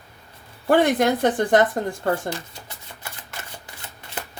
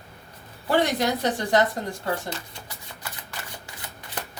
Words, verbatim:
What are these ancestors asking this person?